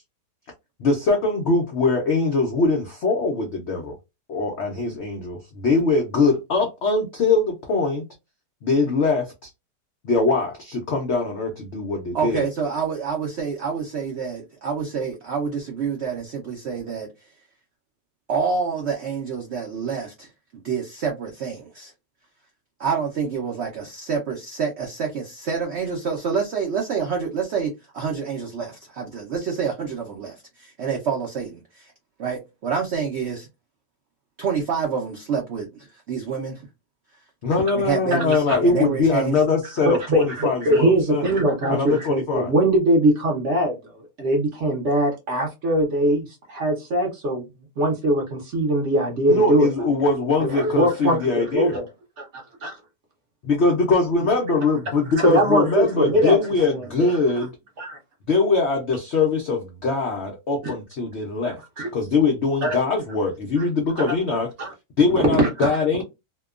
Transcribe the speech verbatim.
The second group where angels wouldn't fall with the devil or and his angels, they were good up until the point they left their watch to come down on earth to do what they okay, did. Okay, so I would I would say I would say that I would say I would disagree with that and simply say that all the angels that left did separate things. I don't think it was like a separate sec, a second set of angels. So so let's say let's say a hundred let's say a hundred angels left. Let's just say a hundred of them left, and they follow Satan, right? What I'm saying is, twenty-five of them slept with these women. No, no, no, no, no, no, no. It would be another set of twenty-five. Here's the thing, though, another twenty-five. When did they become bad, though? They became bad after they had sex, or once they were conceiving the idea? No, to do it, it was once they conceived the idea. Because because remember because so remember they were good, they were at the service of God up until they left, because they were doing God's work. If you read the book of Enoch, they were not bad.